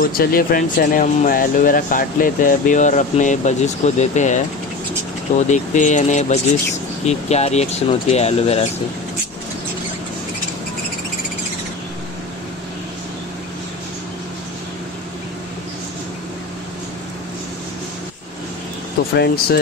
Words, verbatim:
तो चलिए फ्रेंड्स, यानी हम एलोवेरा काट लेते हैं अभी और अपने बजिस को देते हैं। तो देखते हैं यानी बजिस की क्या रिएक्शन होती है एलोवेरा से। तो फ्रेंड्स